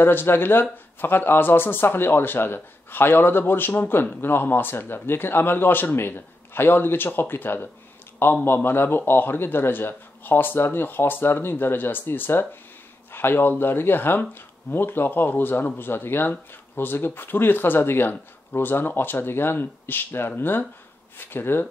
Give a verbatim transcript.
darajadagilar faqat a'zosini saqlay olishadi. Xayolida bo'lishi mumkin gunoh ma'siyatlar, lekin amalga oshirmaydi. Xayolligicha qolib ketadi. Ammo mana bu oxirgi daraja, xoslarning xoslarining darajasida esa hayollariga ham mutlaqo ro'zani buzadigan, ro'zaga putur yetkazadigan, ro'zani ochadigan ishlarni fikri